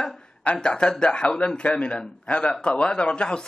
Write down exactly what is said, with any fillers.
أن تعتد حولا كاملا. هذا وهذا رجحه